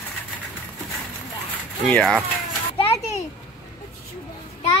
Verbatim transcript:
Dạ. Daddy.